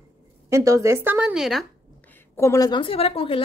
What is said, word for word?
Entonces, de esta manera, como las vamos a llevar a congelar,